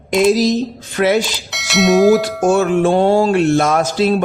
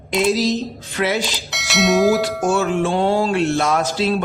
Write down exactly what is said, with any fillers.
airy, fresh, smooth और long lasting